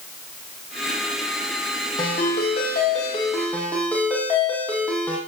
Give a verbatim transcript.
(no speech)